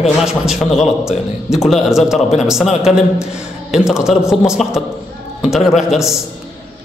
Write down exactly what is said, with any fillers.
يا جماعه ما حدش يفهمني غلط، يعني دي كلها ارزاق بتاع ربنا، بس انا بتكلم انت كطالب خد مصلحتك، انت راجل رايح درس